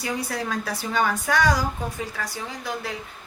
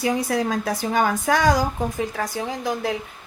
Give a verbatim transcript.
y sedimentación avanzado, con filtración en donde el